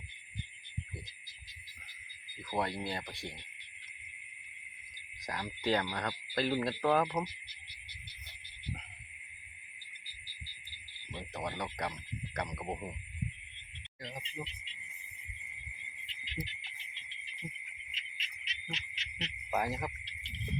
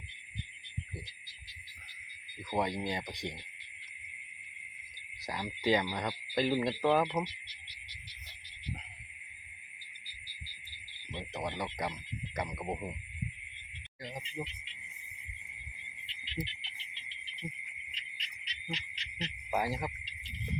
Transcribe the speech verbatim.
อีควายแง่ปลาเข็งสามเตี่ยมนะครับไปลุ้นกันตัวครับผมเบื้องตอนเรากำกำกระบอกหูเดี๋ยวครับลูกปลาเนี่ยครับ